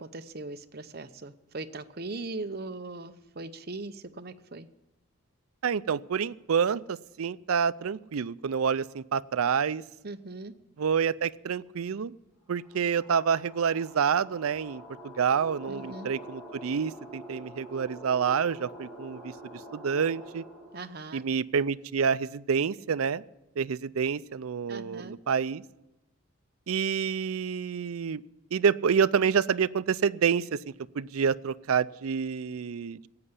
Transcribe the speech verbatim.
aconteceu esse processo? Foi tranquilo? Foi difícil? Como é que foi? Ah, então, por enquanto, assim, tá tranquilo. Quando eu olho, assim, pra trás, Uhum. foi até que tranquilo, porque eu estava regularizado, né, em Portugal, eu não entrei Uhum. como turista, tentei me regularizar lá, eu já fui com visto de estudante, que Aham. me permitia a residência, né, ter residência no no Aham. país. E e depo e eu também já sabia com antecedência, assim, que eu podia trocar de